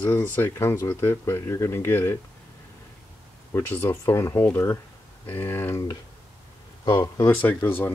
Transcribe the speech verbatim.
It doesn't say it comes with it, but you're going to get it, which is a phone holder. And oh, it looks like it goes on